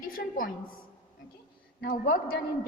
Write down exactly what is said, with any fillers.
different points. Okay. Now work done in